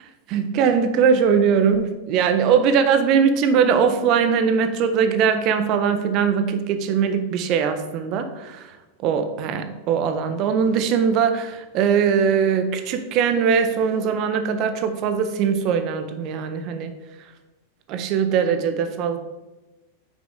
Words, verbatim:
Candy Crush oynuyorum. Yani o biraz benim için böyle offline hani metroda giderken falan filan vakit geçirmelik bir şey aslında. O he, o alanda. Onun dışında e, küçükken ve son zamana kadar çok fazla Sims oynardım yani hani aşırı derecede fazla.